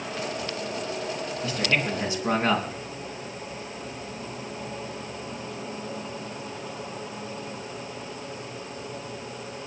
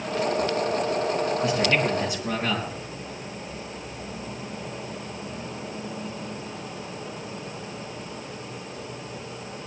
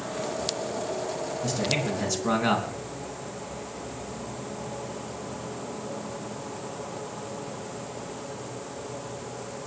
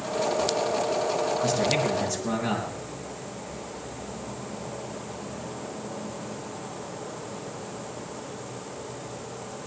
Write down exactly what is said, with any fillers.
as the England had sprung up.